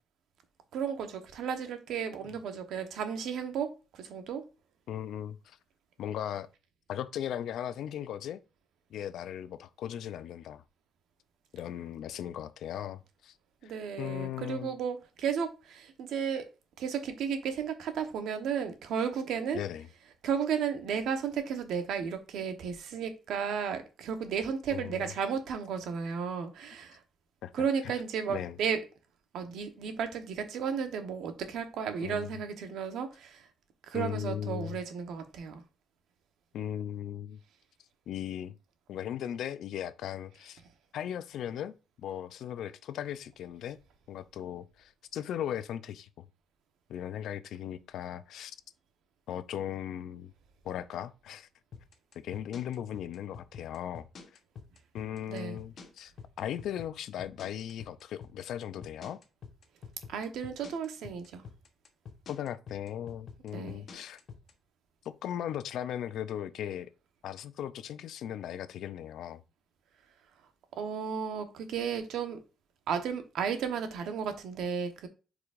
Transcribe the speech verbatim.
그런 거죠. 달라질 게 없는 거죠. 그냥 잠시 행복? 그 정도? 음, 음. 뭔가 자격증이란 게 하나 생긴 거지? 이게 나를 뭐 바꿔주진 않는다. 이런 말씀인 것 같아요. 네. 그리고 음, 뭐 계속 이제 계속 깊게 깊게 생각하다 보면은 결국에는 네네. 결국에는 내가 선택해서 내가 이렇게 됐으니까 결국 내 선택을 내가 음, 잘못한 거잖아요. 그러니까 이제 막 네. 내, 아, 니, 니 발등 니가 찍었는데 뭐 어떻게 할 거야? 뭐 이런 음, 생각이 들면서 그러면서 더 음, 우울해지는 것 같아요. 음, 이, 뭔가 힘든데, 이게 약간 하이였으면은, 뭐, 스스로 이렇게 토닥일 수 있겠는데, 뭔가 또, 스스로의 선택이고, 이런 생각이 드니까, 어, 좀, 뭐랄까, 되게 힘든, 힘든 부분이 있는 것 같아요. 네. 음, 아이들은 혹시 나, 나이가 어떻게, 몇 살 정도 돼요? 아이들은 초등학생이죠. 초등학생, 음, 네. 조금만 더 지나면은 그래도 이렇게, 아, 스스로 또 챙길 수 있는 나이가 되겠네요. 어, 그게 좀 아들, 아이들마다 다른 것 같은데 그